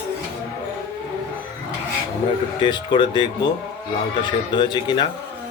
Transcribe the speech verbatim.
আমরা একটু টেস্ট করে দেখব লাউটা সেদ্ধ হয়েছে কিনা।